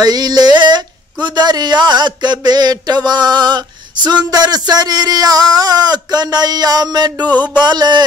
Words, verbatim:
ले कुदरिया के बेटवा सुंदर शरीरिया कन्हैया में डूबल।